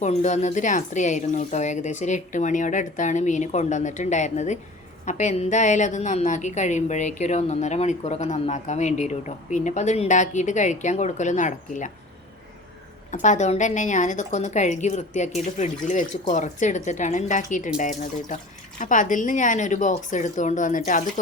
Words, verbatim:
കൊണ്ടുവന്നത് രാത്രിയായിരുന്നു കേട്ടോ. ഏകദേശം ഒരു എട്ട് മണിയോടെ അടുത്താണ് മീൻ കൊണ്ടുവന്നിട്ടുണ്ടായിരുന്നത്. അപ്പോൾ എന്തായാലും അത് നന്നാക്കി കഴിയുമ്പോഴേക്കും ഒരു ഒന്നൊന്നര മണിക്കൂറൊക്കെ നന്നാക്കാൻ വേണ്ടി വരും കേട്ടോ. പിന്നെ അപ്പോൾ അത് ഉണ്ടാക്കിയിട്ട് കഴിക്കാൻ കൊടുക്കലും നടക്കില്ല. അപ്പോൾ അതുകൊണ്ട് തന്നെ ഞാനിതൊക്കെ ഒന്ന് കഴുകി വൃത്തിയാക്കിയിട്ട് ഫ്രിഡ്ജിൽ വെച്ച് കുറച്ചെടുത്തിട്ടാണ് ഉണ്ടാക്കിയിട്ടുണ്ടായിരുന്നത് കേട്ടോ. അപ്പോൾ അതിൽ നിന്ന് ഞാനൊരു ബോക്സ് എടുത്തുകൊണ്ട് വന്നിട്ട് അത്